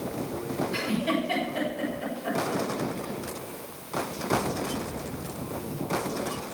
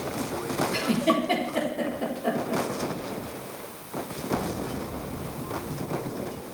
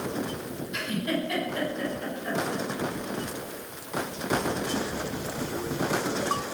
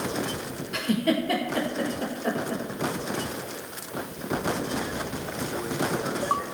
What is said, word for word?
(no speech)